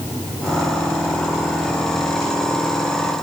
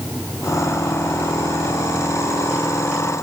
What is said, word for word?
(no speech)